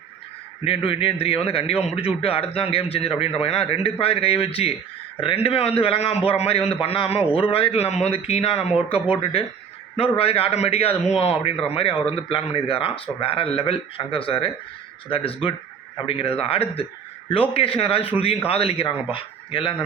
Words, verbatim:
Indian two Indian த்ரீயை வந்து கண்டிப்பாக முடிச்சு விட்டு அடுத்து தான் கேம் சேஞ்சர் அப்படின்ற மாதிரி. ஏன்னா ரெண்டு ப்ராஜெக்ட் கை வச்சு ரெண்டுமே வந்து விளங்காமல் போகிற மாதிரி வந்து பண்ணாமல் ஒரு ப்ராஜெக்ட்டில் நம்ம வந்து கீனாக நம்ம ஒர்க்கை போட்டுட்டு இன்னொரு ப்ராஜெக்ட் ஆட்டோமேட்டிக்காக அது மூவ் ஆகும் அப்படின்ற மாதிரி அவர் வந்து பிளான் பண்ணியிருக்காராம். ஸோ வேறு level Shankar sir. So that is good அப்படிங்கிறது தான். அடுத்து லோகேஷ் கனகராஜ் ஸ்ருதியும் காதலிக்கிறாங்கப்பா. எல்லாம்